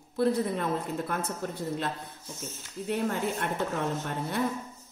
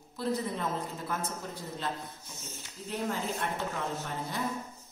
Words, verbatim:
புரிஞ்சுதுங்களா உங்களுக்கு இந்த கான்செப்ட் புரிஞ்சுதுங்களா? ஓகே, இதே மாதிரி அடுத்த ப்ராப்ளம் பாருங்க.